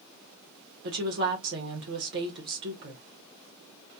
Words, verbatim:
but she was lapsing into a state of stupor.